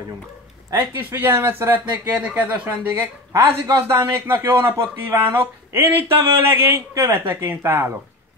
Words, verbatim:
Egy kis figyelmet szeretnék kérni, kedves vendégek. Házigazdáméknak jó napot kívánok. Én itt a vőlegény, követeként állok.